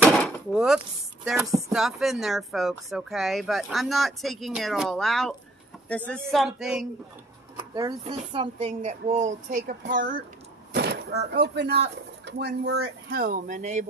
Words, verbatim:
Whoops, there's stuff in there, folks, okay? But I'm not taking it all out. This is something, this is something that we'll take apart or open up when we're at home and able